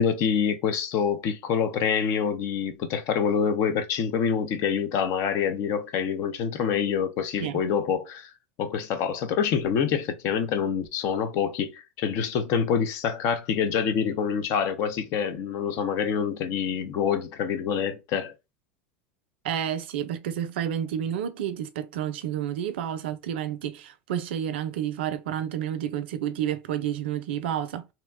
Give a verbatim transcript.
Noti questo piccolo premio di poter fare quello che vuoi per cinque minuti, ti aiuta magari a dire: "Okay, mi concentro meglio, così Sì. poi dopo ho questa pausa." Però cinque minuti effettivamente non sono pochi, cioè giusto il tempo di staccarti che già devi ricominciare, quasi che, non lo so, magari non te li "godi" tra virgolette. Eh sì, perché se fai venti minuti ti spettano cinque minuti di pausa, altrimenti puoi scegliere anche di fare quaranta minuti consecutivi e poi dieci minuti di pausa.